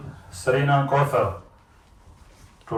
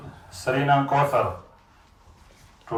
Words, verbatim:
Serena Kaufer.